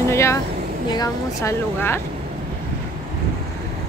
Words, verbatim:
Bueno, ya llegamos al lugar.